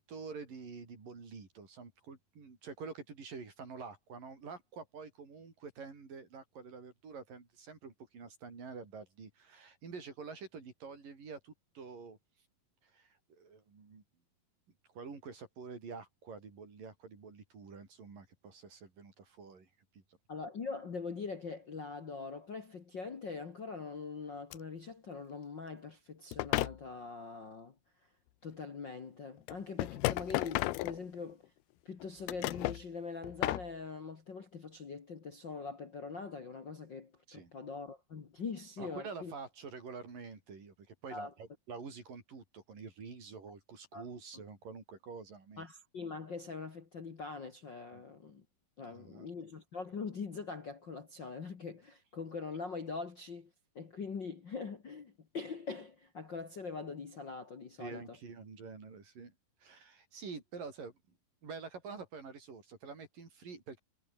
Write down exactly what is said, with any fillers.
settore di, di bollito, cioè quello che tu dicevi che fanno l'acqua, no? L'acqua poi comunque tende, l'acqua della verdura tende sempre un pochino a stagnare, a dargli, invece con l'aceto gli toglie via tutto, eh, qualunque sapore di acqua, di, bolli, acqua di bollitura, insomma, che possa essere venuta fuori, capito? Allora, io devo dire che la adoro, però effettivamente ancora non, come ricetta non l'ho mai perfezionata totalmente, anche perché poi magari, per esempio, piuttosto che aggiungerci le melanzane, molte volte faccio direttamente solo la peperonata, che è una cosa che Sì. purtroppo adoro tantissimo. Ma quella la quindi- faccio regolarmente io, perché poi la, la- la usi con tutto, con il riso, con il couscous, con qualunque cosa. non Ma è- sì, ma anche se è una fetta di pane, cioè, cioè, Esatto. io certe volte l'ho utilizzata anche a colazione, perché comunque non amo i dolci e quindi a colazione vado di salato di Sì, solito. anch'io in genere, sì. Sì, però sai, beh, la caponata poi è una risorsa, te la metti in free, perché